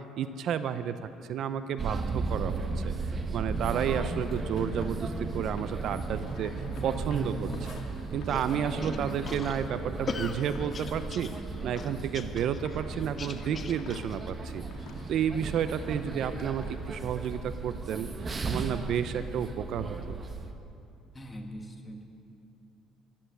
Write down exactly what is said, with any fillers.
ইচ্ছায় বাহিরে থাকছি না, আমাকে বাধ্য করা হচ্ছে। মানে তারাই আসলে একটু জোর জবরদস্তি করে আমার সাথে আড্ডা দিতে পছন্দ করছে। কিন্তু আমি আসলে তাদেরকে না এই ব্যাপারটা বুঝিয়ে বলতে পারছি, না এখান থেকে বেরোতে পারছি, না কোনো দিক নির্দেশনা পাচ্ছি। তো এই বিষয়টাতে যদি আপনি আমাকে একটু সহযোগিতা করতেন, আমার না বেশ একটা উপকার হতো। হ্যাঁ, নিশ্চয়ই।